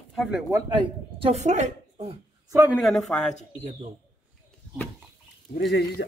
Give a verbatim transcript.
have like what I just fry from in a fire. You get to.